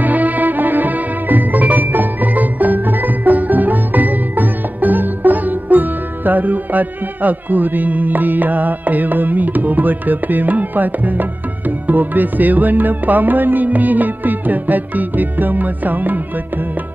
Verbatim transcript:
තරු අත් අකුරින් ලියා එවමි ඔබට පෙම්පත ඔබේ සෙවන පමණි මිහි පිට ඇති එකම සම්පත